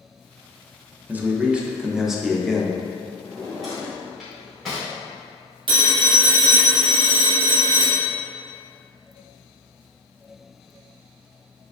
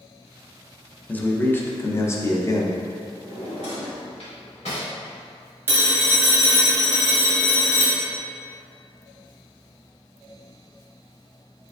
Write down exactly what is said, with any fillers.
As we reach the Kamensky again,